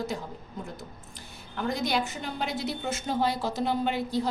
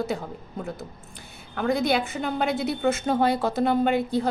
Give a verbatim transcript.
হতে হবে মূলত। আমরা যদি একশো নম্বরের যদি প্রশ্ন হয় কত নম্বরের কী হবে